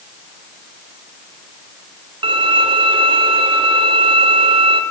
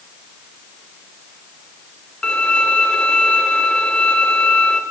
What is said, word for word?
(no speech)